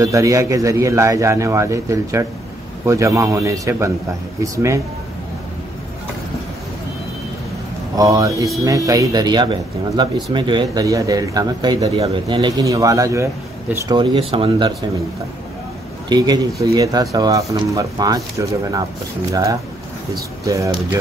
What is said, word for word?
जो दरिया के ज़रिए लाए जाने वाले तिलचट को जमा होने से बनता है। इसमें और इसमें कई दरिया बहते हैं, मतलब इसमें जो है दरिया डेल्टा में कई दरिया बहते हैं, लेकिन ये वाला जो है स्टोरी ये समंदर से मिलता है। ठीक है जी, तो ये था सवाल नंबर पाँच जो कि मैंने आपको समझाया इस जो